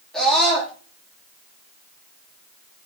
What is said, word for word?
(no speech)